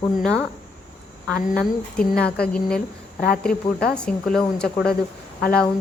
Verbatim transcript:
ఉన్న అన్నం తిన్నాక గిన్నెలు రాత్రిపూట సింకులో ఉంచకూడదు. అలా